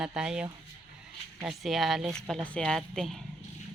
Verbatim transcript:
na tayo kasi alis pala si ate.